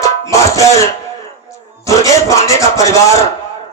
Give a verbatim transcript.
master Durgesh Pandey का परिवार